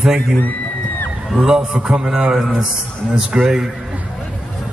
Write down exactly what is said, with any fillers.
Thank you, love, for coming out in this in this great